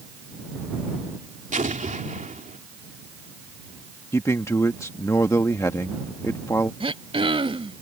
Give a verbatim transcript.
Keeping to its northerly heading, it followed